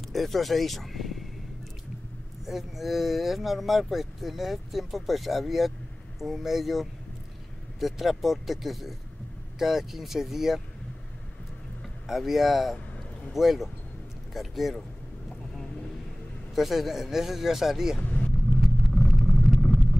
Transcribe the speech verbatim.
esto se hizo. Es, eh, es normal, pues en ese tiempo pues había un medio de transporte que cada quince días había un vuelo carguero. Entonces en ese yo salía.